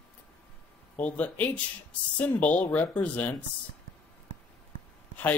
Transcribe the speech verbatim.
Well, the H symbol represents